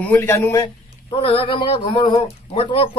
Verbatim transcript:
घुम्नु जानू मैं तो घुमन हो मैं तो